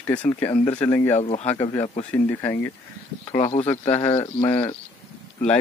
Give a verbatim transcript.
Station के अंदर चलेंगे, आप वहाँ का भी आपको सीन दिखाएंगे। थोड़ा हो सकता है मैं